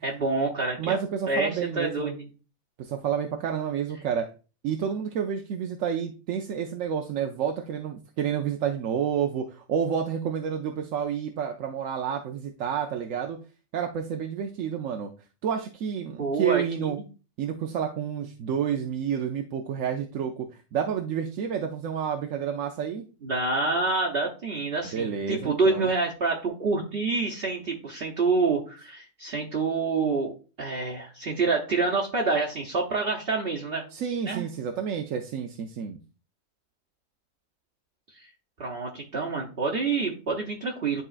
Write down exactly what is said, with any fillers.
É bom, cara. Aqui, Mas ó. o pessoal fala Preste bem tua mesmo. dúvida. O pessoal fala bem pra caramba mesmo, cara. E todo mundo que eu vejo que visita aí tem esse, esse negócio, né? Volta querendo, querendo visitar de novo, ou volta recomendando do pessoal ir pra, pra morar lá, pra visitar, tá ligado? Cara, parece ser bem divertido, mano. Tu acha que, que Pô, eu indo, aqui. indo com, sei lá, com uns dois mil, dois mil e pouco reais de troco, dá pra divertir, velho? Dá pra fazer uma brincadeira massa aí? Dá, dá sim, dá sim. Beleza, Tipo, dois mil então. reais pra tu curtir sem, tipo, sem tu, sem tu, é, sem tira, tirando a hospedagem, assim, só pra gastar mesmo, né? Sim, sim, Né? sim, exatamente. É sim, sim, sim. Pronto, então, mano, pode, pode vir tranquilo.